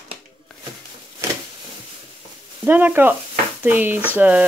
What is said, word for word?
Then I got these uh,